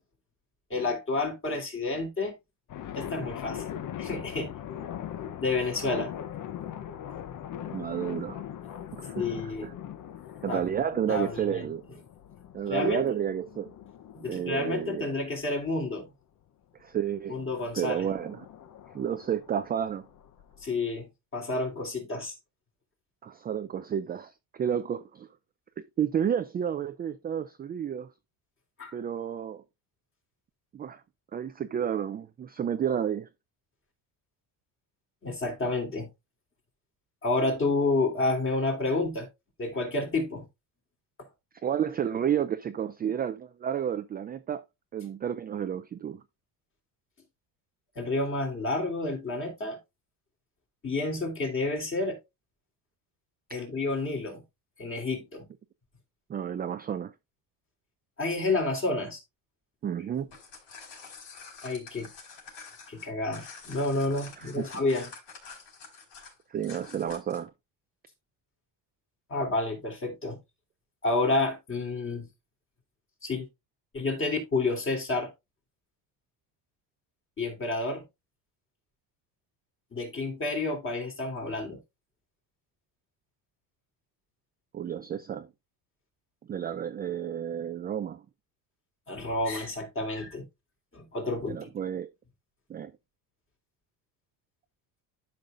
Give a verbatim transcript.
El actual presidente, esta es muy fácil, de Venezuela. Maduro. Sí. En ah, realidad tendría que ser el... En realidad tendría que ser... Realmente eh, tendría que ser el Mundo. Sí. Mundo González. Pero bueno, los estafaron. Sí, pasaron cositas. Pasaron cositas. Qué loco. En teoría sí iba a meter Estados Unidos, pero... Bueno, ahí se quedaron. No se metió nadie. Exactamente. Ahora tú hazme una pregunta de cualquier tipo. ¿Cuál es el río que se considera el más largo del planeta en términos de longitud? El río más largo del planeta, pienso que debe ser el río Nilo, en Egipto. No, el Amazonas. Ahí es el Amazonas. Uh-huh. Ay, qué, qué cagada. No, no, no, no sabía. Sí, no es el Amazonas. Ah, vale, perfecto. Ahora, mmm, sí, yo te di Julio César y emperador. ¿De qué imperio o país estamos hablando? Julio César, de la eh, Roma. Roma, exactamente. Otro punto. Fue, eh.